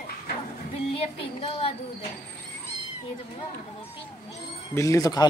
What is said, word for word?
बिल्ली पिंगा का दूध है ये तो पिल्ली तो खा